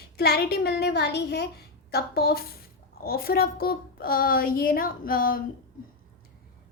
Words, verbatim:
Clarity मिलने वाली है। कप ऑफ ऑफर आपको आ, ये ना